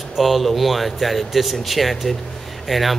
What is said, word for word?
all the ones that are disenchanted, and I'm